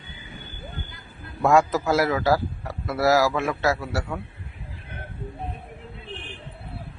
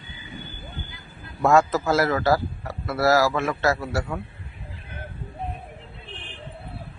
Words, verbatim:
বাহাত্তর ফালের রোটার। আপনারা ওভারলকটা এখন দেখুন।